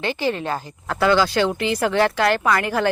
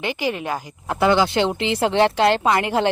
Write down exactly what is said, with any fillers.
केलेले आहेत. आता बघा शेवटी सगळ्यात काय पाणी घालायचं